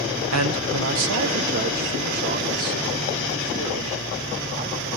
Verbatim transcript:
And when I saw the judge for Charles,